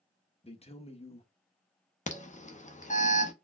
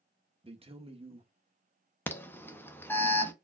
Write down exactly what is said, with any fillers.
They tell me you...